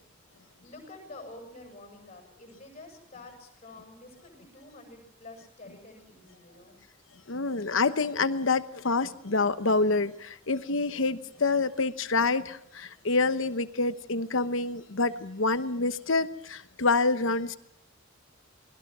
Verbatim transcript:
Look at the opener warming up. If they just start strong, this could be two hundred plus territory easy, you know. Mm, I think, and that fast bow- bowler, if he hits the pitch right, early wickets incoming, but one missed twelve runs